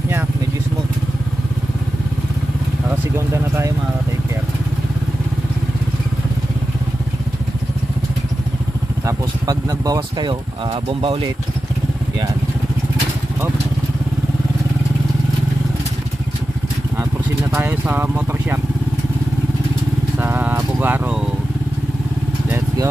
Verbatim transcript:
niya medyo smooth. Nakasigonda na tayo mga ka-take care. Tapos pag nagbawas kayo, uh, bomba ulit. Yan. Hop. Uh, proceed na tayo sa motor shop sa Bugaro. Let's go.